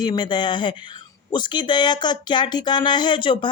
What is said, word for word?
में दया है, उसकी दया का क्या ठिकाना है। जो